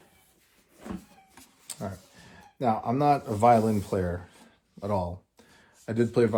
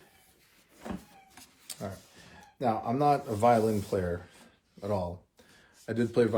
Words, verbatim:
All right. Now, I'm not a violin player at all. I did play violin.